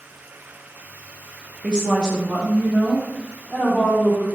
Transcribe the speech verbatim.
A slice of mutton, you know, and a bottle of